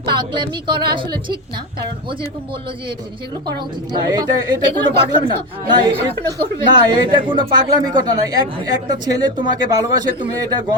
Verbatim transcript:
পাগলামি করা আসলে ঠিক না, কারণ ও যেরকম বললো যে সেগুলো করা উচিত না। এটা এটা কোনো পাগলামি না, না এটা কোনো পাগলামি কথা না। একটা ছেলে তোমাকে ভালোবাসে, তুমি এটা